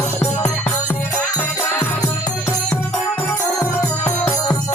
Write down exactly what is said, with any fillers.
(no speech)